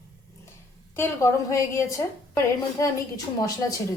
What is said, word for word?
তেল গরম হয়ে গিয়েছে, এবার এর মধ্যে আমি কিছু মশলা ছেড়ে